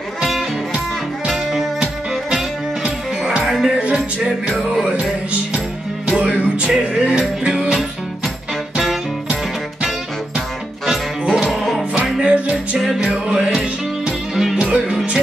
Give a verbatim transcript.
ce mi-oleși, voi cere plus. O, faineze ce mi-oleși, voi